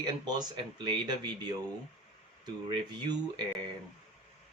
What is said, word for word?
and pause and play the video to review and